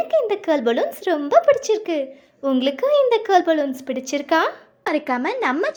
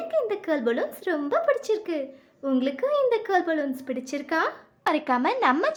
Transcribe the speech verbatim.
எனக்கு இந்த girl balloons ரொம்ப பிடிச்சிருக்கு. உங்களுக்கும் இந்த கேர்ள் பலூன்ஸ் பிடிச்சிருக்கா? மறக்காம நம்ம